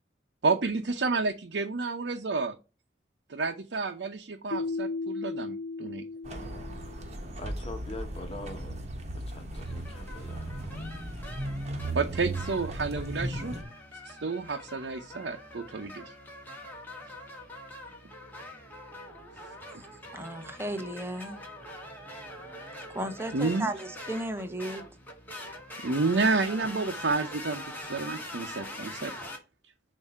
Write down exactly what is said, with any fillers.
با بلیتش هم الکی گرونه اون رضا. ردیف اولش یک و هفتصد پول دادم دونه. بچه ها بیای بالا با چند تا میکن بدم با تکس و حلوولش رو سه و هفتصد هشتصد دو تا بلیت. خیلیه. کنسرت تلسپی نمیرید؟ نه اینم بابا فرض بودم دوست دارم کنسرت کنسرت